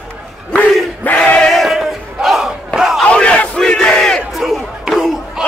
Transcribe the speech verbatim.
We made. Oh, oh yes, we did.